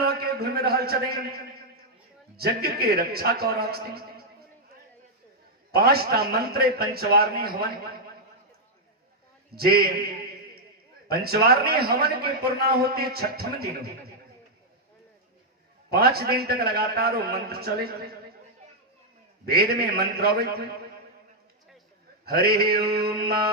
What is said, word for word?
के घूम रहल छथिन यज्ञ के रक्षा कर रखथिन पांचटा मंत्र पंचवारणी हवन जे पंचवारणी हवन की पूर्णाहुति छठम दिन पांच दिन तक लगातार वो मंत्र चले वेद में मंत्र हरे ओम।